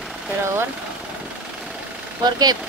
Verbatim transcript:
Pero bueno. Porque